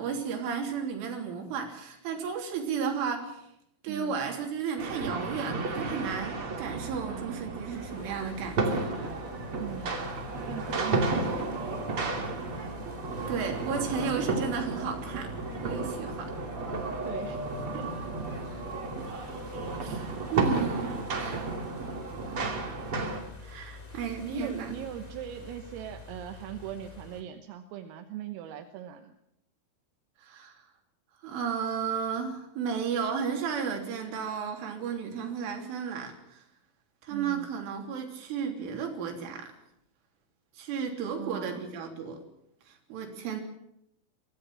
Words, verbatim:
我喜欢是里面的魔幻，但中世纪的话，对于我来说就有点太遥远了，我就很难感受中世纪是什么样的感觉。对，不过前游是真的很好看，我也喜欢。对。嗯。哎呀，你有你有追那些呃韩国女团的演唱会吗？他们有来芬兰吗？呃，没有，很少有见到韩国女团会来芬兰，他们嗯可能会去别的国家，去德国的比哦较多。我前